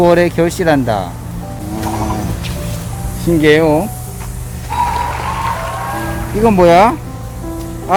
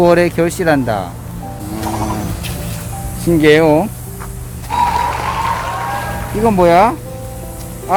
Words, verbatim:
오월에 결실한다. 아, 신기해요. 이건 뭐야?